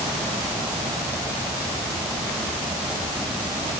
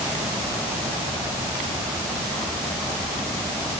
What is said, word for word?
(no speech)